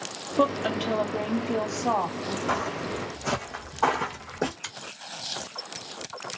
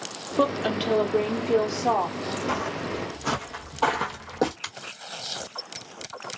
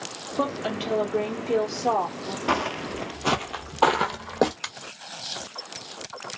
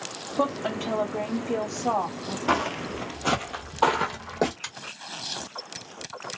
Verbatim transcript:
Cook until a grain feels soft.